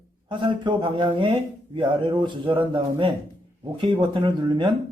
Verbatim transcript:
화살표 방향에 위아래로 조절한 다음에 오케이 버튼을 누르면